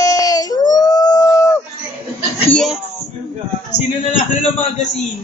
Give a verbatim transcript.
Yes! Sino na lang ng magazine?